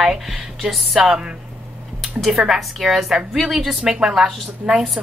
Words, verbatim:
Just some different mascaras that really just make my lashes look nice and